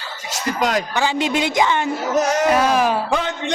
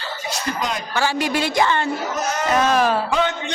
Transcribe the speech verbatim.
sixty-five. Marami bibili dyan. Oh.